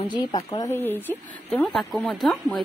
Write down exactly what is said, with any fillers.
मंजी पाकल हो तेणु ताको मध्य